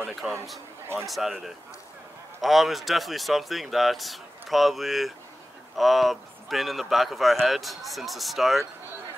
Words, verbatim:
when it comes on Saturday. Um, it's definitely something that's probably uh, been in the back of our heads since the start.